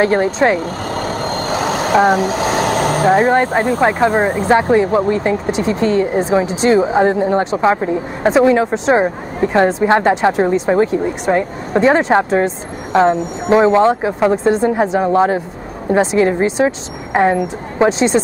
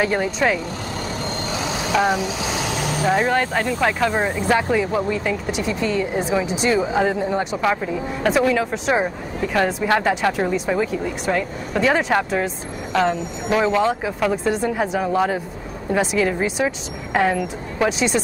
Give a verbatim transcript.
regulate trade. Um, I realized I didn't quite cover exactly what we think the T P P is going to do other than intellectual property. That's what we know for sure because we have that chapter released by WikiLeaks, right? But the other chapters, um, Lori Wallach of Public Citizen has done a lot of investigative research, and what she